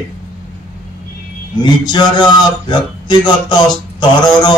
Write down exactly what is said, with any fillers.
ନିଜର ବ୍ୟକ୍ତିଗତ ସ୍ତରର